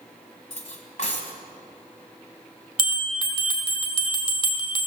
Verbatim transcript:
(no speech)